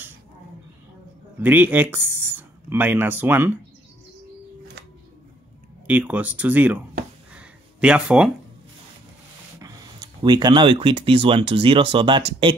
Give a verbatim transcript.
three x minus one equals to zero. Therefore, we can now equate this one to zero so that x